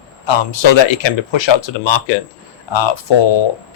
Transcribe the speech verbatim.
um, so that it can be pushed out to the market uh, for